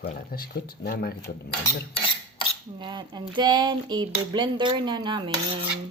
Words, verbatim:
Wala, that's good. Na makita din number. Yan. And then, i-blender na namin.